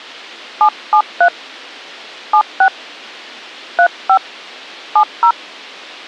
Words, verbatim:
(no speech)